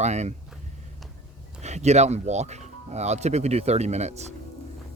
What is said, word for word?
try and get out and walk. Uh, I'll typically do thirty minutes.